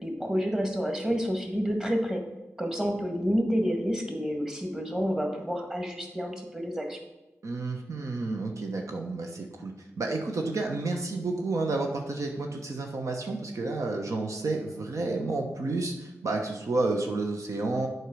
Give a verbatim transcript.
Les projets de restauration, ils sont suivis de très près. Comme ça, on peut limiter les risques et euh, si besoin, on va pouvoir ajuster un petit peu les actions. Mmh. OK, d'accord. Bon, bah, c'est cool. Bah, écoute, en tout cas, merci beaucoup, hein, d'avoir partagé avec moi toutes ces informations parce que là, heu, j'en sais vraiment plus, bah, que ce soit, heu, sur les océans